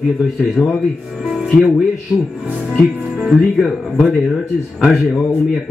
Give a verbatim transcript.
dois três nove, que é o eixo que liga Bandeirantes, A G O cento e sessenta e quatro.